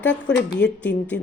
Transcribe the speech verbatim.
হঠাৎ করে বিয়ের তিন দিন